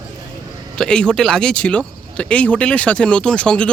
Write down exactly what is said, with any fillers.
তো এই হোটেল আগেই ছিল, তো এই হোটেলের সাথে নতুন সংযোজন